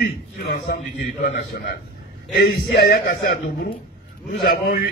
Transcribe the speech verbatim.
sur l'ensemble du territoire national. Et ici à Yakasa Tobrou, nous avons eu